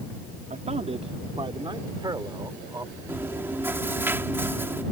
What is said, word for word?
I found it by the ninth parallel of